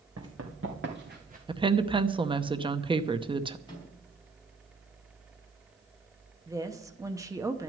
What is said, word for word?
A pen-to-pencil message on paper to the t- This, when she opened,